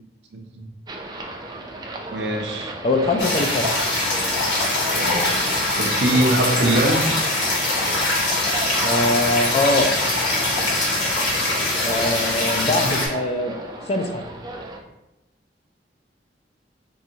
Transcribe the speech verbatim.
ماشي. اول خمسه ثالث سبعه. في حرف اللام. اه اه بعد سادس حرف.